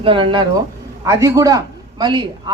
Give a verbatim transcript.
అని అన్నారు. అది కూడా మళ్ళీ